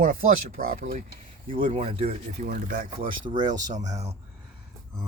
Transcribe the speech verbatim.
want to flush it properly, you would want to do it if you wanted to back flush the rail somehow.